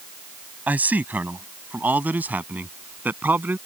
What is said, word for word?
I see, Colonel, from all that is happening, that Providence